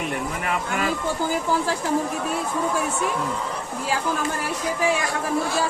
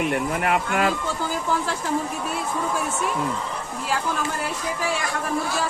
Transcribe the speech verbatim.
মানে আপনার প্রথমে পঞ্চাশটা মুরগি দিয়ে শুরু করেছি, এখন আমার এই সেটে এক হাজার মুরগি আছে।